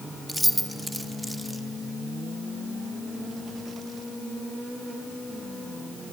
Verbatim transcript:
(no speech)